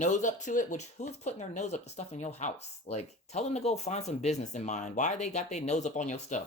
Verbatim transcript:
nose up to it, which who's putting their nose up to stuff in your house? Like, tell them to go find some business in mind. Why they got their nose up on your stuff?